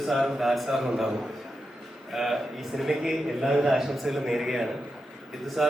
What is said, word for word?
സാറും ലാൽ സാറും ഉണ്ടാകും. ഈ സിനിമയ്ക്ക് എല്ലാവിധ ആശംസകളും നേരുകയാണ്. ജിത്തു സാർ